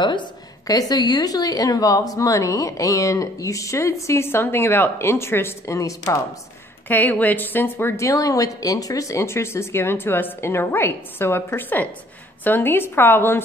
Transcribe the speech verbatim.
Okay, so usually it involves money, and you should see something about interest in these problems. Okay, which since we're dealing with interest, interest is given to us in a rate, so a percent. So in these problems,